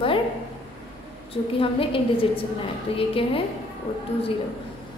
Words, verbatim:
पर जो कि हमने इन डिजिट से बनाया, तो ये क्या है फोर टू ज़ीरो।